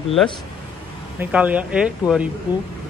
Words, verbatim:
belas. Ini kali ya E dua ribu